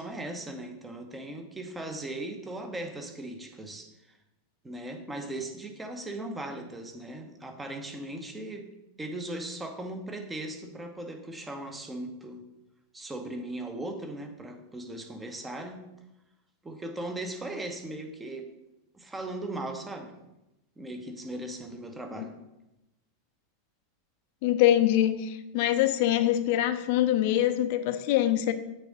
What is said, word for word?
é essa, né? Então eu tenho que fazer e estou aberto às críticas, né? Mas desde que elas sejam válidas, né? Aparentemente ele usou isso só como um pretexto para poder puxar um assunto sobre mim ao outro, né? Para os dois conversarem, porque o tom desse foi esse, meio que falando mal, sabe? Meio que desmerecendo o meu trabalho. Entendi. Mas assim, é respirar fundo mesmo, ter paciência.